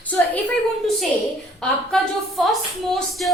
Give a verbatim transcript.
So if I want to say आपका जो first most